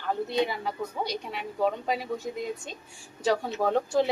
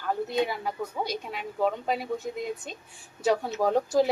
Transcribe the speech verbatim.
আলু দিয়ে রান্না করব। এখানে আমি গরম পানি বসিয়ে দিয়েছি, যখন বলক চলে